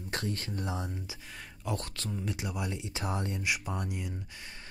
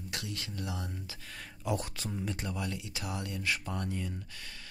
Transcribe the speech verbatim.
Griechenland, auch zum mittlerweile Italien, Spanien,